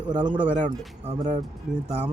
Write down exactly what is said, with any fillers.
ഒരാളും കൂടെ വരാനുണ്ട്. അവരെ താമസം